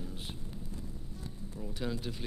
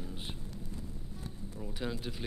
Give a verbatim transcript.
Or alternatively